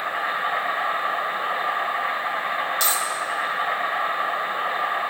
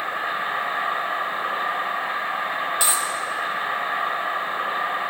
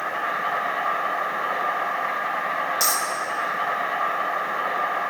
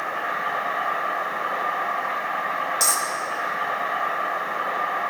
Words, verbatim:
(no speech)